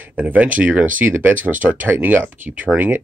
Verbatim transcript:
And eventually you're going to see the bed's going to start tightening up. Keep turning it,